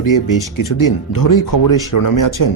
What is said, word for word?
বেশ কিছুদিন ধরেই খবরের শিরোনামে আছেন